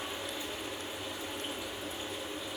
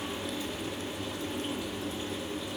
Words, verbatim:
(no speech)